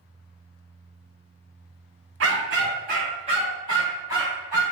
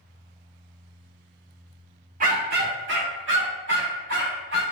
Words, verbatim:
(no speech)